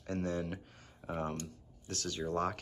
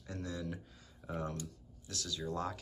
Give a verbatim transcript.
And then um, this is your lock